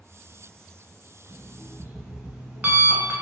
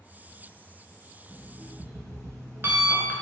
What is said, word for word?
(no speech)